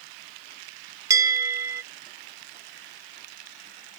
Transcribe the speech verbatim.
(no speech)